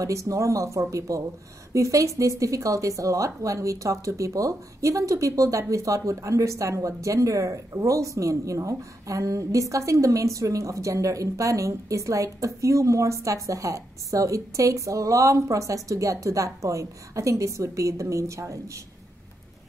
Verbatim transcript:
What is normal for people. We face these difficulties a lot when we talk to people, even to people that we thought would understand what gender roles mean, you know, and discussing the mainstreaming of gender in planning is like a few more steps ahead. So it takes a long process to get to that point. I think this would be the main challenge.